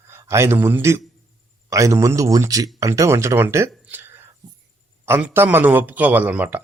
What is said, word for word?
ఆయన ముందు ఆయన ముందు ఉంచి అంటే ఉంచడం అంటే అంతా మనం ఒప్పుకోవాలన్నమాట.